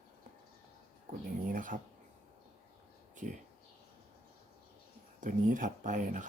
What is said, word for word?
กดอย่างนี้นะครับโอเคตัวนี้ถัดไปนะครับ